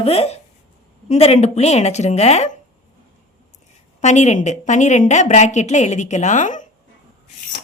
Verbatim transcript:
இந்த ரெண்டு புள்ளியும் இணைச்சிருங்க. பன்னிரெண்டு பன்னிரெண்டை பிராக்கெட்டில் எழுதிக்கலாம்.